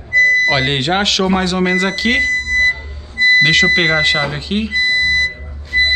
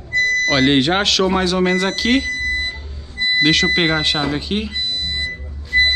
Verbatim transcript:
Olha, ele já achou mais ou menos aqui. Deixa eu pegar a chave aqui.